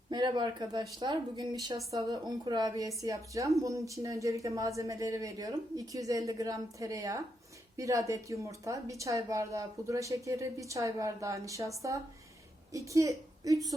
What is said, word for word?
Merhaba arkadaşlar. Bugün nişastalı un kurabiyesi yapacağım. Bunun için öncelikle malzemeleri veriyorum. iki yüz elli gram tereyağı, bir adet yumurta, bir çay bardağı pudra şekeri, bir çay bardağı nişasta, iki üç su